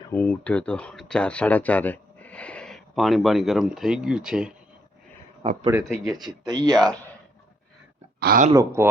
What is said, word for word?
હું ઉઠ્યો તો ચાર સાડા ચારે. પાણી બાણી ગરમ થઈ ગયું છે. આપણે થઈ ગયા છીએ તૈયાર. આ લોકો